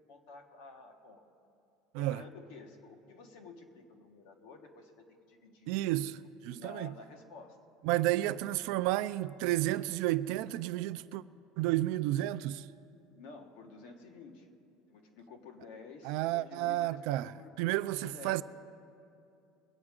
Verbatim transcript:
montar a a conta. Hã. Lembrando que esse o que você multiplica no numerador, depois você vai ter que dividir Isso, na justamente. na resposta. Mas daí ia transformar em trezentos e oitenta divididos por dois mil e duzentos? Não, por duzentos e vinte. Multiplicou por dez, vai Ah, dividir na ah, resposta tá. Primeiro por você faz dez.